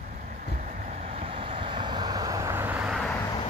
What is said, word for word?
(no speech)